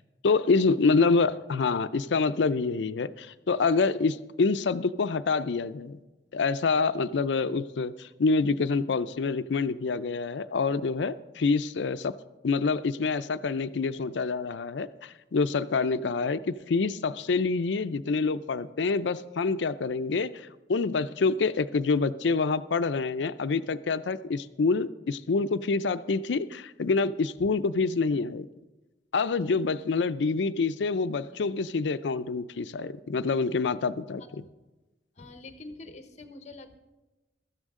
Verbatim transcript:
तो इस मतलब हाँ, इसका मतलब ही यही है। तो अगर इस इन शब्द को हटा दिया जाए, ऐसा मतलब उस न्यू एजुकेशन पॉलिसी में रिकमेंड किया गया है। और जो है फीस अ, सब मतलब इसमें ऐसा करने के लिए सोचा जा रहा है, जो सरकार ने कहा है कि फीस सबसे लीजिए जितने लोग पढ़ते हैं, बस हम क्या करेंगे, उन बच्चों के एक जो बच्चे वहां पढ़ रहे हैं, अभी तक क्या था कि स्कूल स्कूल को फीस आती थी, लेकिन अब स्कूल को फीस नहीं आएगी। अब जो बच मतलब डीबीटी से वो बच्चों के सीधे अकाउंट में फीस आएगी, मतलब उनके माता पिता के। अ, लेकिन फिर इससे मुझे लगता